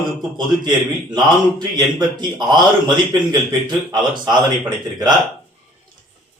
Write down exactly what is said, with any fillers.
வகுப்பு பொதுத் தேர்வில் நானூற்றி எண்பத்தி ஆறு மதிப்பெண்கள் பெற்று அவர் சாதனை படைத்திருக்கிறார்.